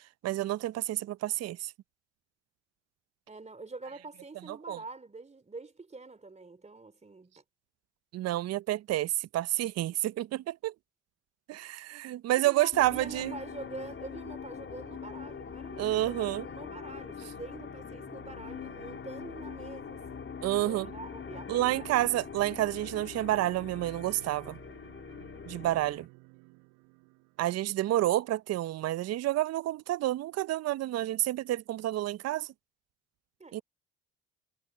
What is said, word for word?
Mas eu não tenho paciência pra paciência. É, não, eu jogava Aí eu paciência no não conto. baralho desde, desde pequena também. Então, assim, Não me apetece paciência. Mas eu eu gostava via meu de. pai jogando, eu via meu pai jogando no baralho, não era nem paciência, Aham, no baralho, fazendo paciência no baralho, montando na mesa, assim. Eu aham. jogava, e Lá em aprendendo. casa, lá em casa a gente não tinha baralho, a minha mãe não gostava de baralho. A gente demorou pra ter um, mas a gente jogava no computador. Nunca deu nada, não. A gente sempre teve computador lá em casa.